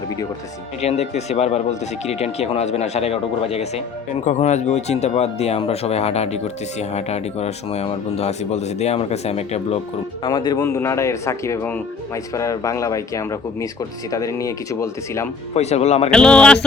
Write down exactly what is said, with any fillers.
Video করতেছি। Train দেখতেছি, বারবার বলতেছি কি ট্রেন কি এখন আসবে না, সাড়ে এগারোটা উপর বাজে গেছে, ট্রেন কখন আসবে ওই চিন্তা বাদ দিয়ে আমরা সবাই হাঁটাহাঁটি করতেছি। হাঁটাহাঁটি করার সময় আমার বন্ধু আসি বলতেছে দে আমার কাছে, আমি একটা ব্লগ করব। আমাদের বন্ধু নাড়াইয়ের সাকিব এবং মাইজপাড়ার বাংলা ভাইকে আমরা খুব মিস করতেছি, তাদের নিয়ে কিছু বলতেছিলাম। ফয়সাল বলল আমার